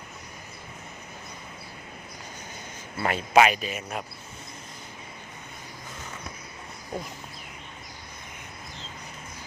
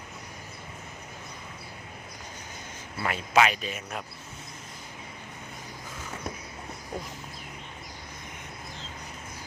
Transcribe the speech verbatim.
ใหม่ป้ายแดงครับ